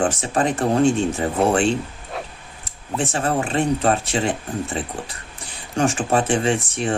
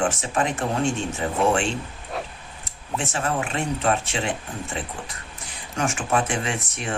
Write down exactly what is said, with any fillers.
Se pare că unii dintre voi veți avea o reîntoarcere în trecut. Nu știu, poate veți